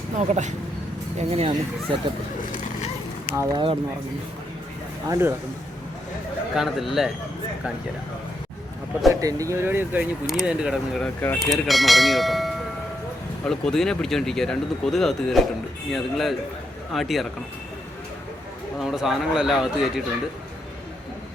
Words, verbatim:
നോക്കട്ടെ എങ്ങനെയാണ് സെറ്റപ്പ്. അതാ കിടന്ന് ഉറങ്ങുന്നു. ആണ്ട് കിടക്കുന്നു കാണത്തില്ലല്ലേ, കാണിച്ചു തരാം. അപ്പോഴത്തെ ടെൻറ്റിങ് പരിപാടിയൊക്കെ കഴിഞ്ഞ് കുഞ്ഞ് തന്നെ കിടന്ന് കയറി കിടന്ന് ഉറങ്ങി കേട്ടോ. അവൾ കൊതുകിനെ പിടിച്ചുകൊണ്ടിരിക്കുക. രണ്ടുമൂന്ന് കൊതുക് അകത്ത് കയറിയിട്ടുണ്ട്. ഇനി അതുങ്ങളെ ആട്ടി ഇറക്കണം. അപ്പോൾ നമ്മുടെ സാധനങ്ങളെല്ലാം അകത്ത് കയറ്റിയിട്ടുണ്ട്.